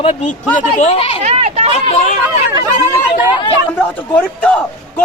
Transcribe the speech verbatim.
বুক খুলে দেবো। আমরা তো গরিব তো।